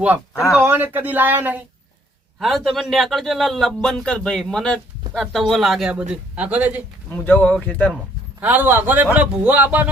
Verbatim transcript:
ઓને કદી લાયા નહીં. હા તમે નીકળજો લબ્બન કર ભાઈ, મને તવો લાગે આ બધું. આખો દેજી હું જઉં હવે ખેતરમાં. હારું આખો દે પેલો ભૂવો આપવાનો